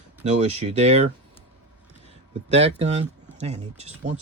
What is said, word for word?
No issue there. With that gun, man, he just wants